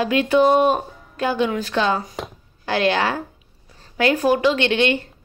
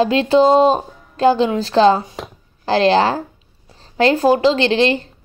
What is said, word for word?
अभी तो क्या करूँ इसका। अरे यार भाई फोटो गिर गई।